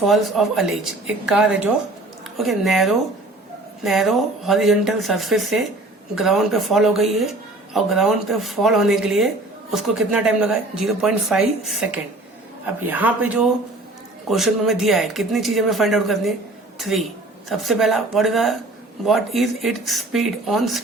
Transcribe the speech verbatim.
False of allege, एक car है जो okay narrow narrow horizontal surface से ग्राउंड पे फॉल हो गई है और ग्राउंड पे फॉल होने के लिए उसको कितना टाइम लगा है, ज़ीरो पॉइंट फाइव सेकेंड। अब यहाँ पे जो क्वेश्चन में हमें दिया है कितनी चीजें हमें फाइंड आउट करनी है, थ्री। सबसे पहला what is the what is it speed on